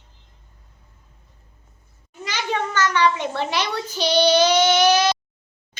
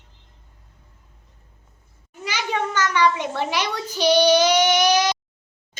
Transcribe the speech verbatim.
ના જમવામાં આપણે બનાવ્યું છે